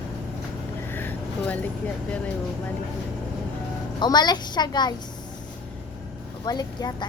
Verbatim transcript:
Bumalik yata rin, bumalik yata. Umalis siya guys. Bumalik yata